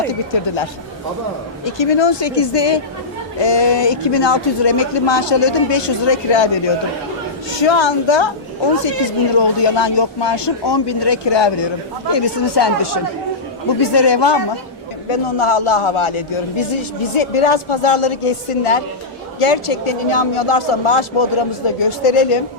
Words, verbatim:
bitirdiler. iki bin on sekizde e, iki bin altı yüz lira emekli maaş alıyordum, beş yüz lira kira veriyordum. Şu anda on sekiz bin lira oldu yalan yok maaşım, on bin lira kira veriyorum. Gerisini sen düşün. Bu bize reva mı? Ben onu Allah'a havale ediyorum. Bizi, bizi biraz pazarları geçsinler. Gerçekten inanmıyorlarsa maaş bodramızı da gösterelim.